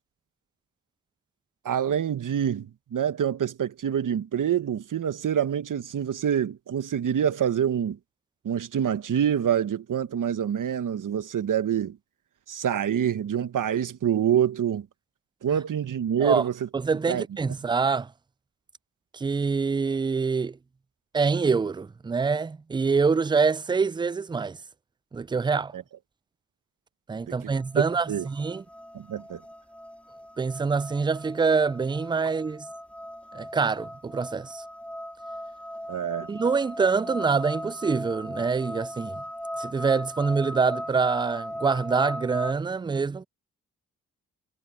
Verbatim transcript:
além de, né, ter uma perspectiva de emprego, financeiramente, assim, você conseguiria fazer um, uma estimativa de quanto mais ou menos você deve sair de um país para o outro, quanto em dinheiro Ó, você tem você que tem que sair? pensar que é em euro, né? E euro já é seis vezes mais do que o real, né? Tem Então, que pensando converter. assim, pensando assim já fica bem mais é, caro o processo. É, No entanto, nada é impossível, né? E assim, se tiver disponibilidade para guardar a grana mesmo,